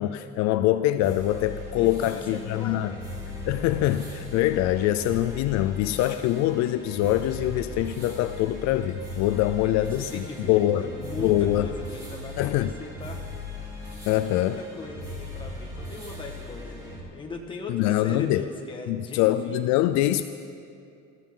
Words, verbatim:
É uma boa pegada, vou até colocar aqui já na. Verdade, essa eu não vi não. Vi só acho que um ou dois episódios e o restante ainda tá todo pra ver. Vou dar uma olhada assim. Assiste, Boa, porque muita boa. coisa que você vai acrescentar, Aham. muita coisa pra ver. Então nem vou dar spoiler. Ainda tem outras Não, não séries dê. que é Só J. não dê